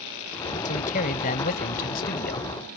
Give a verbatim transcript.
and carried them with him to the studio.